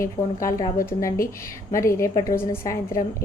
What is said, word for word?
Phone call రాబోతుందండి. మరి రేపటి రోజున సాయంత్రం